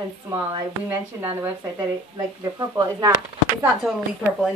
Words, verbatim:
and small. I, we mentioned on the website that it, like the purple is not, it's not totally purple.